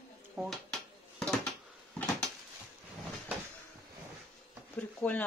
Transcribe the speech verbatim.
О, прикольно.